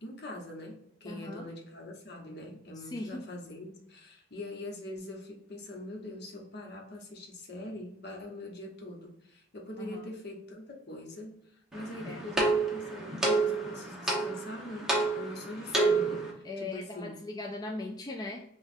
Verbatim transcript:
Em casa, né? Quem é dona Aham. de casa sabe, né? É muitos Sim. afazeres. E aí, às vezes, eu fico pensando, meu Deus, se eu parar para assistir série, vai o meu dia todo. Eu poderia ter Aham. feito tanta coisa, mas aí depois eu fico pensando, às vezes eu preciso descansar, né? Eu não sou de filme. Tipo É, dar uma assim. desligada na mente, né?